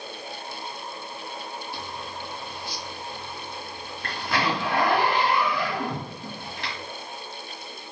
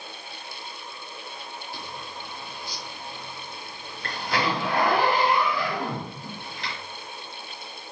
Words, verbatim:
(no speech)